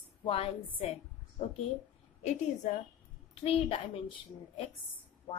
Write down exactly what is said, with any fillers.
x, y, z. Okay, it is a three dimensional x, y,